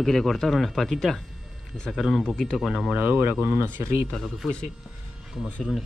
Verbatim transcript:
Que le cortaron las patitas, le sacaron un poquito con la moradora, con unos cierritos, lo que fuese, como hacer un